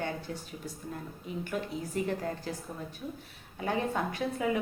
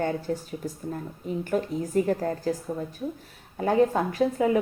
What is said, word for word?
తయారు చేసి చూపిస్తున్నాను. ఇంట్లో ఈజీగా తయారు చేసుకోవచ్చు. అలాగే ఫంక్షన్స్లలో